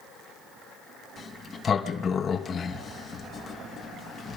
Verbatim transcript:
Pocket door opening.